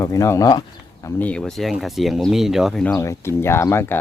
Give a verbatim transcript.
พี่น้องเนาะอันนี้ก็บ่เสียงกะเสียงบ่มีดอกพี่น้องกินยามากะ